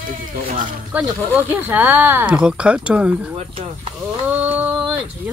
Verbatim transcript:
có nhiều khổ kia sao nó có khát thôi ôi